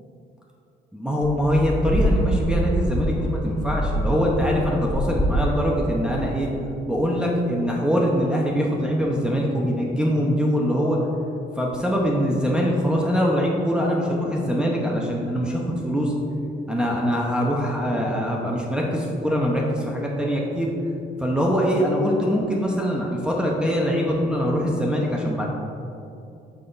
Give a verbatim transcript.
ما هو ما هي الطريقة اللي ماشي بيها نادي الزمالك دي ما تنفعش، اللي هو أنت عارف أنا كانت وصلت معايا لدرجة إن أنا إيه، باقول لك إن حوار إن الأهلي بياخد لعيبة من الزمالك وبينجمهم دي واللي هو فبسبب إن الزمالك خلاص أنا لو لعيب كورة أنا مش هروح الزمالك علشان أنا مش هاخد فلوس، أنا أنا هروح آه، أبقى مش مركز في الكورة، أنا مركز في حاجات تانية كتير. فاللي هو إيه، أنا قلت ممكن مثلا الفترة الجاية لعيبة تقول أنا هروح الزمالك عشان بعد